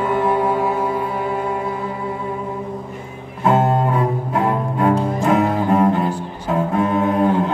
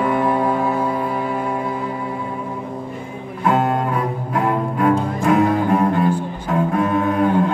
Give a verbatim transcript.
(no speech)